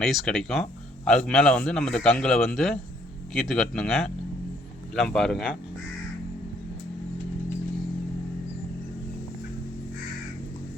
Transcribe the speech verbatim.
Mice கிடைக்கும். அதுக்கு மேலே வந்து நம்ம இந்த கங்கில் வந்து கீற்று கட்டணுங்க. எல்லாம் பாருங்கள்.